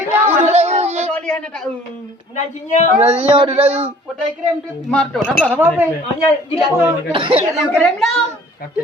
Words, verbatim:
Nasinya. Nasinya udah tahu. Pakai krem tuh. Marto, apa apa? Hanya tidak krem dong.